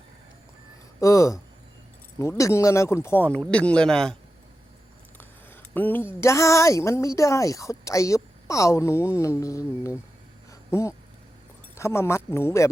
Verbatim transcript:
เออหนูดึงแล้วนะคุณพ่อหนูดึงเลยนะมันไม่ได้มันไม่ได้เข้าใจหรือเปล่าหนูถ้ามามัดหนูแบบ